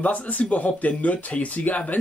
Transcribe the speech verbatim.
Was ist überhaupt der Nerdtastige Adventskalender?